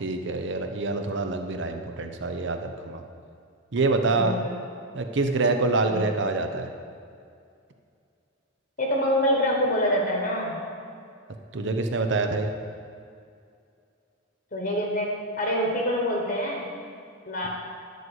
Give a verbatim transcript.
ठीक है, ये ये वाला थोड़ा लग भी रहा है इंपॉर्टेंट सा, ये याद रखूंगा। ये बता, किस ग्रह को लाल ग्रह कहा जाता है? ये तो मंगल ग्रह को बोला जाता है ना। तुझे किसने बताया था ये? तुझे किसने? अरे उसी को लोग बोलते हैं लाल।